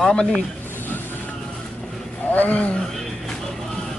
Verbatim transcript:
Harmony. Uh.